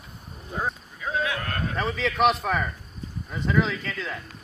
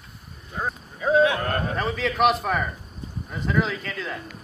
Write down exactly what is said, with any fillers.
That would be a crossfire. As I said earlier, you can't do that.